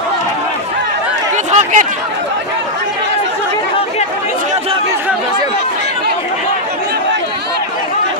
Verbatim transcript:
Get target! Get target! Get target!